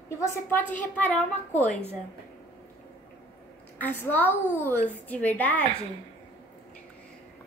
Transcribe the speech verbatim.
E você pode reparar uma coisa. As L O Ls de verdade,